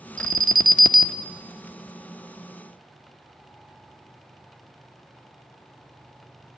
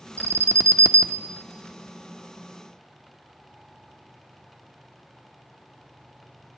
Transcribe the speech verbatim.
(no speech)